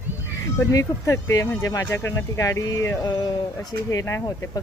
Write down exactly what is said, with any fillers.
पण मी खूप थकते, म्हणजे माझ्याकडनं ती गाडी अशी हे नाही होते.